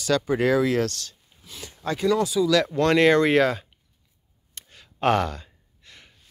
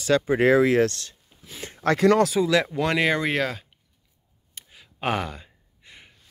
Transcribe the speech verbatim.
separate areas. I can also let one area uh,